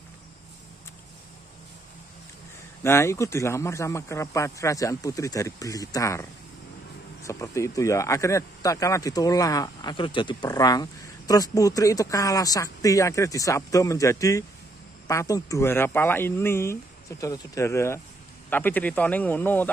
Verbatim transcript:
Nah, ikut dilamar sama kerajaan putri dari Blitar. Seperti itu ya. Akhirnya tak kalah ditolak, akhirnya jadi perang. Terus putri itu kalah sakti, akhirnya disabda menjadi patung Dwarapala ini, saudara-saudara. Tapi ceritanya ngono.